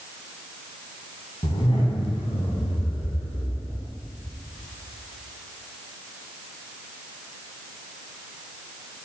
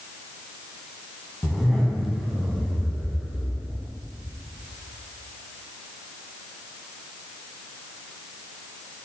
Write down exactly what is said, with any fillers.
(no speech)